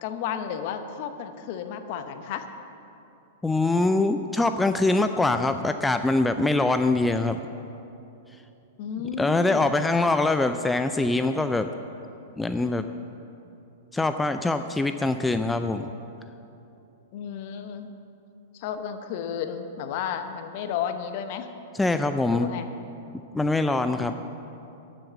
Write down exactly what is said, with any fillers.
กลางวันหรือว่าชอบกลางคืนมากกว่ากันคะผมชอบกลางคืนมากกว่าครับอากาศมันแบบไม่ร้อนดีครับอืแล้วถ้าได้ออกไปข้างนอกแล้วแบบแสงสีมันก็แบบเหมือนแบบชอบมากชอบชีวิตกลางคืนครับผมอืมชอบกลางคืนแบบว่ามันไม่ร้อนอย่างนี้ด้วยไหมใช่ครับผมหรือว่าไงมันไม่ร้อนครับ